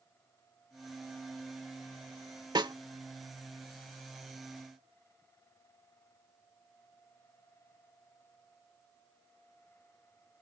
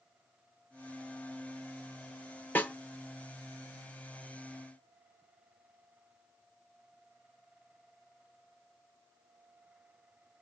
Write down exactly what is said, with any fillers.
(no speech)